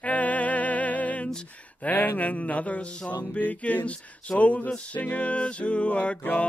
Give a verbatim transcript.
ends. Then another song begins, so the singers who are gone